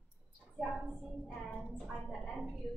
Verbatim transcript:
Jia Pixin, and I'm the M P U